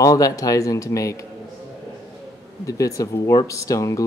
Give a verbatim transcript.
All of that ties in to make the bits of warp stone glue.